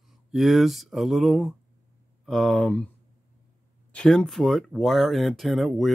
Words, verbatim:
is a little um, ten foot wire antenna with